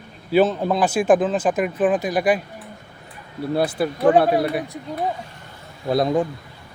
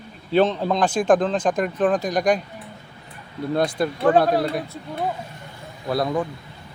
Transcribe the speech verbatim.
Yung mga sita doon na sa third floor natin ilagay. Doon na sa third floor natin ilagay. Walang load.